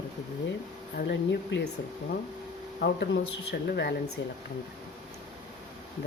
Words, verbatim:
இருக்குது. அதில் நியூக்ளியஸ் இருக்கும். Outer most shell valency electron. இந்த